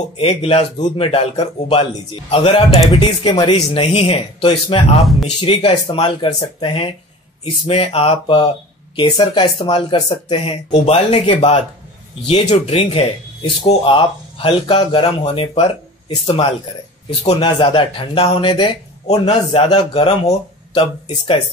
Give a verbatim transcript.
एक गिलास दूध में डालकर उबाल लीजिए। अगर आप डायबिटीज के मरीज नहीं हैं तो इसमें आप मिश्री का इस्तेमाल कर सकते हैं। इसमें आप केसर का इस्तेमाल कर सकते हैं। उबालने के बाद ये जो ड्रिंक है इसको आप हल्का गर्म होने पर इस्तेमाल करें। इसको ना ज्यादा ठंडा होने दें और ना ज्यादा गर्म हो तब इसका